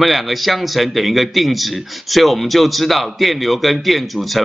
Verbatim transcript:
们两个相乘等于一个定值，所以我们就知道电流跟电阻成